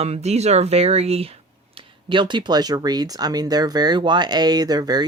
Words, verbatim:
Um, these are very guilty pleasure reads. I mean, they're very Y A, they're very